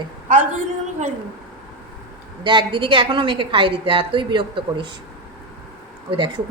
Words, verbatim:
দেখ দিদিকে এখনো মেখে খাইয়ে দিতে আর তুই বিরক্ত করিস। ওই দেখ